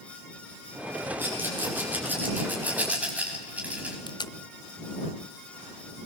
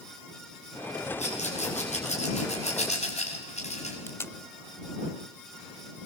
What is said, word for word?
(no speech)